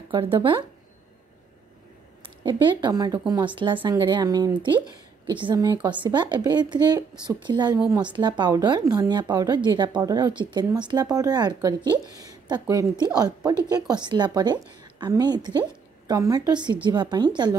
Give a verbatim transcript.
करदबा। एबे टमाटो को मसला संगे आम एमती किसी समय कषिबा। एबे एथिरे सुखिला जो मसला पाउडर, धनिया पाउडर, जीरा पाउडर और चिकेन मसला पाउडर ऐड करके ताको एमती अल्प टिके कषिला परे आमे एथिरे टमाटो सिझिबा पई चलो